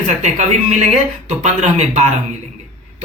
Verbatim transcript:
सकते हैं, कभी भी मिलेंगे तो पंद्रह में बारह मिलेंगे।